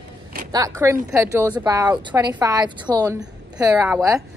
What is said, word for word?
That crimper does about twenty-five tonne per hour.